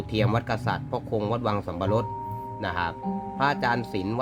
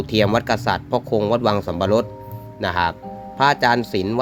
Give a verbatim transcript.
เทียมวัดกษัตริย์พ่อคงวัดวังสัมปรสนะครับพระอาจารย์ศิลป์